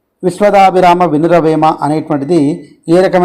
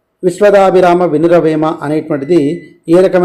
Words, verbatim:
విశ్వదాభిరామ వినురవేమ అనేటువంటిది ఏ రకమైన